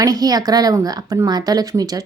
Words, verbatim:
आणि ही अकरा लवंग आपण माता लक्ष्मीच्या